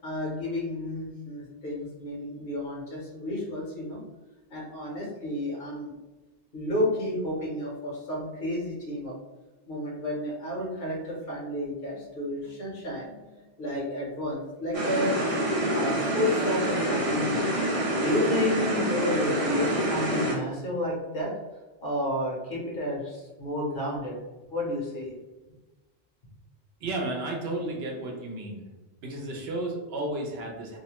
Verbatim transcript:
uh, giving mm, things meaning beyond just visuals, you know. And honestly, I'm low key hoping uh, for some crazy team up moment when our character finally gets to sunshine like at once, like a uh, full circle moment. Do you think they will do something massive like that, or keep it as more grounded? What do you say? Yeah, man, I totally get what you mean because the shows always had this